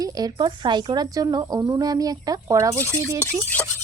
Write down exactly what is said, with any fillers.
এরপর ফ্রাই করার জন্য উনুনে আমি একটা কড়া বসিয়ে দিয়েছি।